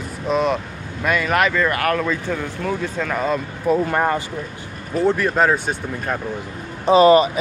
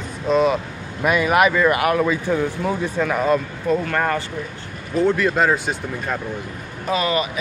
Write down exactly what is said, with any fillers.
uh, main library all the way to the smoothest in a um, four mile stretch. What would be a better system than capitalism? Uh,